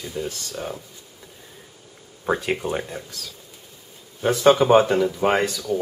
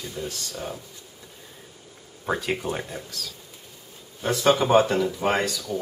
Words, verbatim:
to this uh, particular X. Let's talk about an advice or